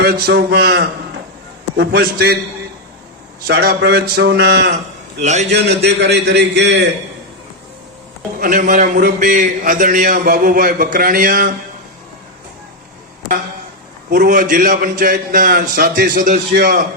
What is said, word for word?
પ્રવેશોત્સવમાં ઉપસ્થિત શાળા પ્રવેશોત્સવના લાયજન અધિકારી તરીકે અને મારા મુરબ્બી આદરણીય બાબુભાઈ બકરાણીયા, પૂર્વ જિલ્લા પંચાયતના સાથી સદસ્ય